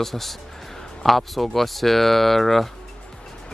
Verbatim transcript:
visos apsaugos ir